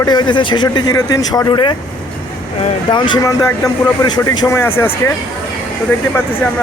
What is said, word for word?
ওটি হইতেছে ছেষট্টি জিরো তিন শর্ট উড়ে ডাউন সীমান্ত একদম পুরোপুরি সঠিক সময় আছে আজকে। তো দেখতে পাচ্ছি আমরা